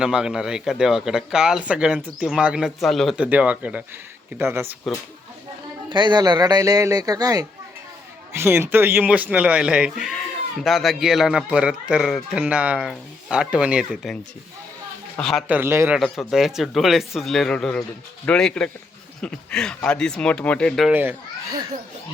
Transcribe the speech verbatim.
मागणार आहे का देवाकडं? काल सगळ्यांचं ते मागणंच चालू होतं देवाकडं की दादा सुखरूप. काय झालं, रडायला यायलंय का काय? तो इमोशनल व्हायला आहे. दादा गेला ना परत तर त्यांना आठवण येते त्यांची. हा तर लय रडत होता, याचे डोळे सुजले रडू रडून. डोळे इकडे का, आधीच मोठमोठे डोळे आहे.